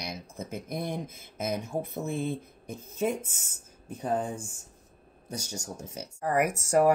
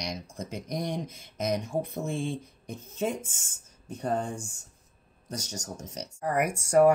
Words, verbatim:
and clip it in, and hopefully it fits, because let's just hope it fits. Alright, so